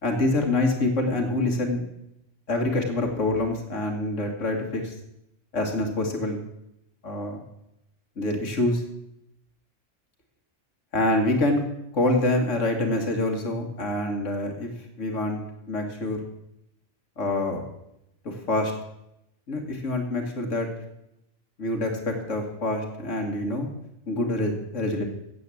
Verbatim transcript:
And these are nice people and who listen every customer problems and uh, try to fix as soon as possible uh, their issues. And we can call them and write a message also, and uh, if we want make sure uh, to fast, you know, if you want to make sure that we would expect the fast and you know good re- result.